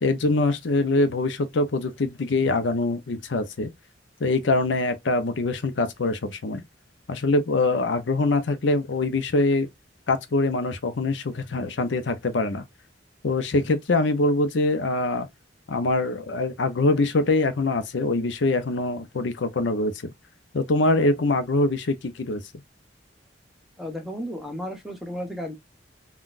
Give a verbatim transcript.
এর জন্য আসলে ভবিষ্যৎটাও প্রযুক্তির দিকেই আগানো ইচ্ছা আছে। তো এই কারণে একটা মোটিভেশন কাজ করে সব সময়। আসলে আহ, আগ্রহ না থাকলে ওই বিষয়ে কাজ করে মানুষ কখনোই সুখে থা- শান্তিতে থাকতে পারে না। তো সেক্ষেত্রে আমি বলবো যে আহ, আমার আগ্রহ বিষয়টাই এখনো আছে, ওই বিষয়ে এখনো পরিকল্পনা রয়েছে। তো তোমার এরকম আগ্রহের বিষয় কি কি রয়েছে? আহ দেখো বন্ধু, আমার আসলে ছোটবেলা থেকে